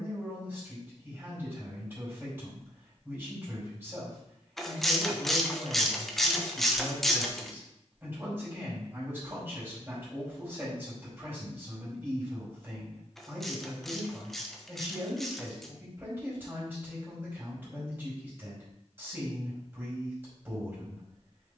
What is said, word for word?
they were on the street he handed her into a phaeton, which he drove himself, and they all drove away in full superb dresses. And once again I was conscious of that awful sense of the presence of an evil thing. I give her good advice, and she only says it will be plenty of time to take on the Count when the Duke is dead. Scene breathed boredom.